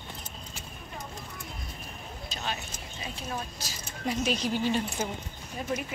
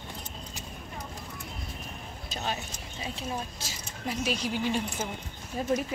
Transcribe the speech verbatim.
I cannot. मैंने देखी भी नहीं ढंग से वो। यार बड़ी